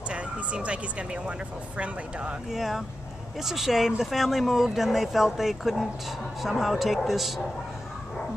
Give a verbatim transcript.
Uh, he seems like he's going to be a wonderful, friendly dog. Yeah. It's a shame. The family moved and they felt they couldn't somehow take this